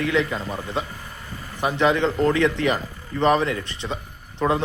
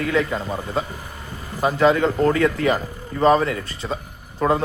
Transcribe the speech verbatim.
ിലേക്കാണ് മറിഞ്ഞത്. സഞ്ചാരികൾ ഓടിയെത്തിയാണ് യുവാവിനെ രക്ഷിച്ചത്. തുടർന്ന്